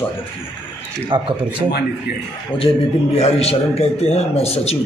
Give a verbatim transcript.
स्वागत किया, आपका परिचय सम्मानित किया गया। मुझे विपिन बिहारी शरण कहते हैं, मैं सचिव